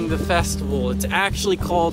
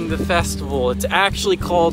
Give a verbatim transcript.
The festival. It's actually called